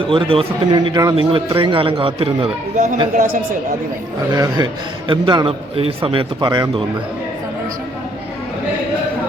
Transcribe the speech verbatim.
ഒരു ദിവസത്തിന് വേണ്ടിയിട്ടാണ് നിങ്ങൾ ഇത്രയും കാലം കാത്തിരുന്നത്. അതെ അതെ, എന്താണ് ഈ സമയത്ത് പറയാൻ തോന്നുന്നത്?